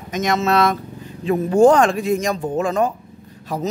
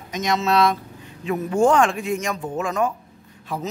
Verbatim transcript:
Anh em dùng búa hay là cái gì anh em vỗ là nó hỏng